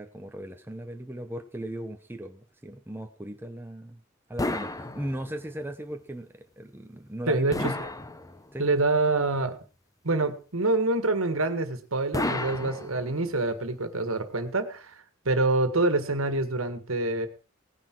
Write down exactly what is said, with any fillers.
como revelación la película porque le dio un giro así más oscurito a la, a la trama. No sé si será así porque no sí, la de hecho ¿sí? le da bueno no, no entrando en grandes spoilers, vas, al inicio de la película te vas a dar cuenta, pero todo el escenario es durante